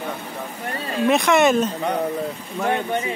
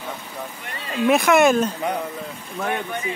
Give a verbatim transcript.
מיכאל,